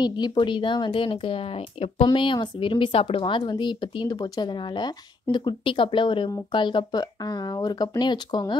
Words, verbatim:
இட்லி பொடி தான் வந்து எனக்கு எப்போவுமே அவன் விரும்பி சாப்பிடுவான். அது வந்து இப்போ தீர்ந்து போச்சு. அதனால் இந்த குட்டி கப்பில் ஒரு முக்கால் கப்பு ஒரு கப்புனே வச்சுக்கோங்க.